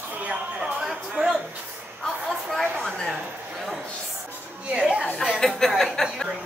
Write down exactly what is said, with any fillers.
Oh, well, I'll, I'll thrive on that. Yes, yes, right.